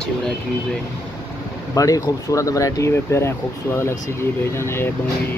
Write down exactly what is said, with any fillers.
अच्छी वैरायटी पे बड़ी खूबसूरत वैरायटी पे पेड़ हैं खूबसूरत लक्सी जी भेजन है बंगी